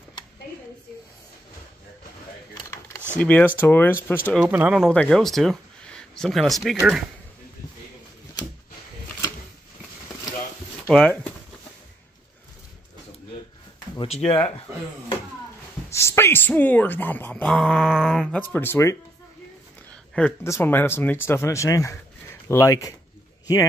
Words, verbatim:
Bathing suits. C B S Toys, push to open. I don't know what that goes to. Some kind of speaker. What? What you got? Space Wars! Bom, bom, bom. That's pretty sweet. Here, this one might have some neat stuff in it, Shane. Like